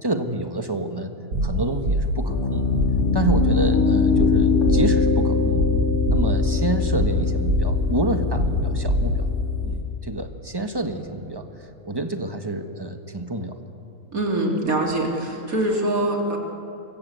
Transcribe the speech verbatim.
这个东西有的时候我们很多东西也是不可控的，但是我觉得呃，就是即使是不可控的，那么先设定一些目标，无论是大目标、小目标，嗯，这个先设定一些目标，我觉得这个还是呃挺重要的。嗯，了解，就是说。